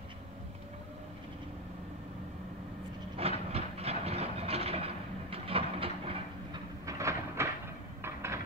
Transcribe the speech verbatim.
(no speech)